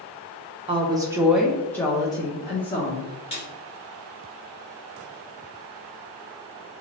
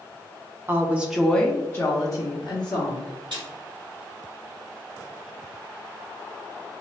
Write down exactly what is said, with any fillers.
All was joy, jollity, and song.